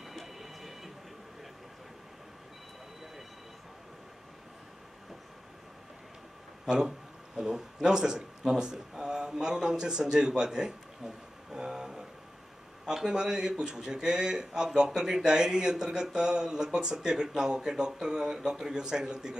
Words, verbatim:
Hello hello નમસ્તે sir. નમસ્તે. મારું નામ છે સંજય ઉપાધ્યાય. આપને મારે એ પૂછવું છે કે આપ ડૉક્ટરની ડાયરી અંતર્ગત લગભગ સત્ય ઘટનાઓ કે ડૉક્ટર ડૉક્ટરી વ્યવસાયને લગતી